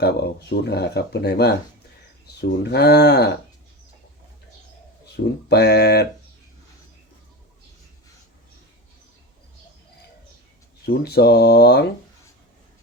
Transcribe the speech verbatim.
กลับเอาศูนย์ห้าครับเพิ่นให้มาศูนย์ห้าศูนย์แปดศูนย์สอง